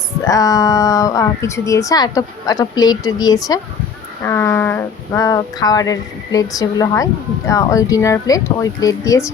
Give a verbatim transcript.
কিছু দিয়েছে, আর একটা একটা প্লেট দিয়েছে খাবারের প্লেট যেগুলো হয়, ওই ডিনার প্লেট, ওই প্লেট দিয়েছে।